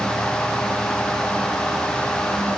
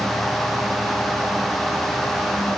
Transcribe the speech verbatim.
(no speech)